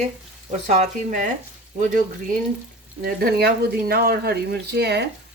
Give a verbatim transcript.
और साथ ही मैं वो जो ग्रीन धनिया पुदीना और हरी मिर्चें हैं